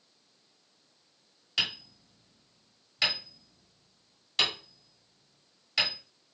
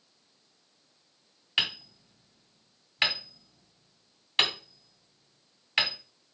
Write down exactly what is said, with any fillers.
(no speech)